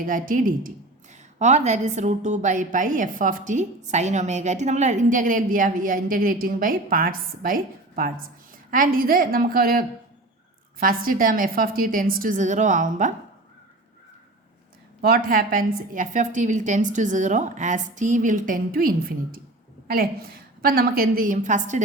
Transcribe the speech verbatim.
omega t dt, or that is root two by pi f of t sin omega t. നമ്മൾ integrate we are, we are integrating by parts by parts. and ഇത് നമുക്കൊരു first term f of t tends to zero ആവുമ്പോൾ what happens, f of t will tends to zero as t will tend to infinity അല്ലേ. അപ്പം നമുക്ക് എന്ത് ചെയ്യും, first